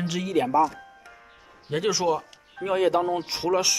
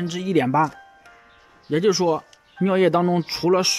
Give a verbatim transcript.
之一点八，也就是说，尿液当中除了